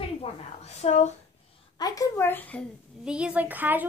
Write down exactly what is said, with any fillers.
twenty-four now, so I could wear these like casual